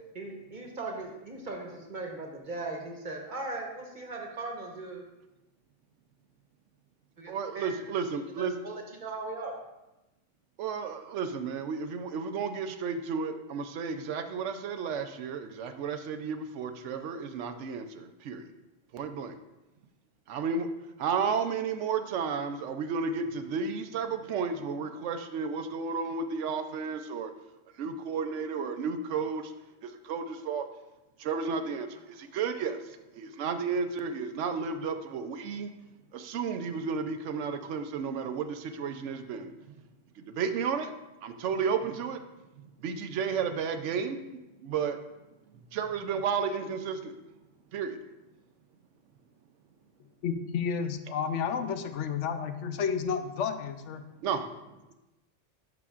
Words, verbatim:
He, he was talking. He was talking to Smirk about the Jags. He said, "All right, we'll see how the Cardinals do." Well, listen, listen, listen. We'll let you know how we are. Well, listen, man. We, if, you, if we're gonna get straight to it, I'm gonna say exactly what I said last year, exactly what I said the year before. Trevor is not the answer. Period. Point blank. How many? How many more times are we gonna get to these type of points where we're questioning what's going on with the offense, or a new coordinator, or a new coach? Is the coach's fault? Trevor's not the answer. Is he good? Yes. He is not the answer. He has not lived up to what we assumed he was going to be coming out of Clemson, no matter what the situation has been. You can debate me on it. I'm totally open to it. B T J had a bad game, but Trevor's been wildly inconsistent. Period. He, he is. I mean, I don't disagree with that. Like you're saying, he's not the answer. No.